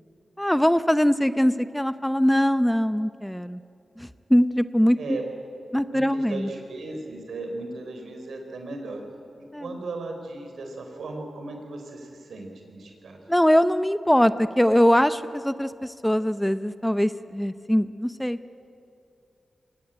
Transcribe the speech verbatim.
"Ah, vamos fazer não sei o quê, não sei o quê", ela fala: "Não, não, não quero". Tipo, muito É, muitas das naturalmente. vezes é muitas das vezes é até melhor. E É. quando ela diz dessa forma, como é que você se sente neste caso? Não, eu não me importo, é que eu eu acho que as outras pessoas, às vezes, talvez, eh, sim, não sei.